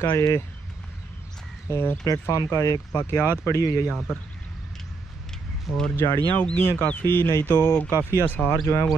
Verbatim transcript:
का ये प्लेटफार्म का एक बाक़ियात पड़ी हुई है यहाँ पर, और झाड़ियाँ उग गई हैं काफ़ी, नहीं तो काफ़ी आसार जो हैं वो